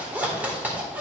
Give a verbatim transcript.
(no speech)